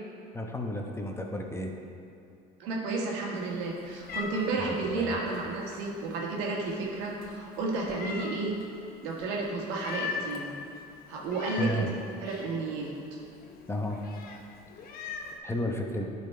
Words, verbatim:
الحمد لله فاطمة، أنت أخبارك إيه؟ أنا كويسة الحمد لله. كنت امبارح بالليل قاعدة مع نفسي وبعد كده جات لي فكرة، قُلت هتعملي إيه لو طلع لِك مصباح علاء الدين ه وقلّبتِ إمم. ثلاث أمنيات؟ أها. حلوة الفكرة دي.